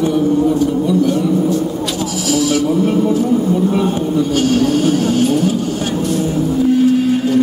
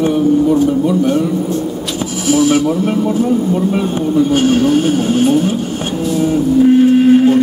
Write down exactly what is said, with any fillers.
Murmel, murmel, murmel, murmel, murmel, murmel, murmel, murmel, murmel, murmel.